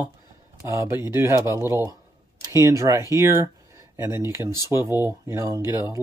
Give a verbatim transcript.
uh, but you do have a little hinge right here, and then you can swivel, you know, and get a